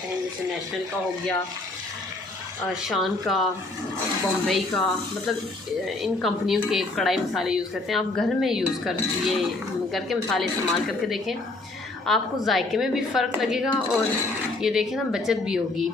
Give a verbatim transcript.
जैसे नेशनल का हो गया, शान का, बॉम्बे का, मतलब इन कंपनियों के कढ़ाई मसाले यूज़ करते हैं। आप घर में यूज़ कर ये घर के मसाले इस्तेमाल करके देखें, आपको जायके में भी फ़र्क लगेगा और ये देखें ना बचत भी होगी।